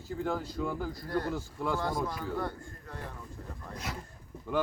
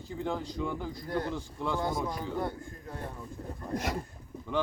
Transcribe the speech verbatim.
İki bir de şu anda üçüncü klas, klasman uçuyor. Üçüncü ayağına uçacak.